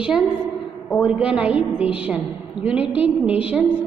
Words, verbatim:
Nations Organization, United Nations